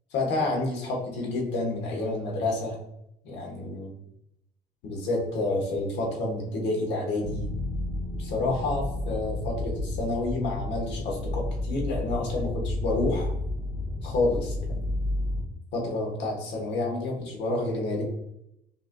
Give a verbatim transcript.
فأنا عندي صحاب كتير جدا من أيام المدرسة، يعني بالذات في الفترة من ابتدائي لإعدادي. بصراحة في فترة الثانوي ما عملتش أصدقاء كتير لأن أنا أصلا ما كنتش بروح خالص. يعني الفترة بتاعت الثانوية عملية ما كنتش بروح غير نادي.